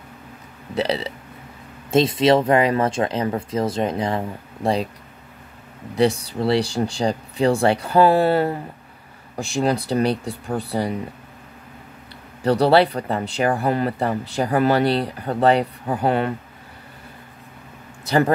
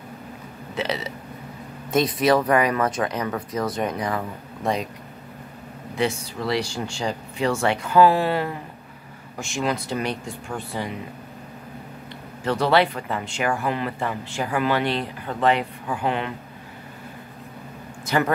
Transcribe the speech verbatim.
they feel very much, or Amber feels right now, like this relationship feels like home, or she wants to make this person build a life with them, share a home with them, share her money, her life, her home. Temper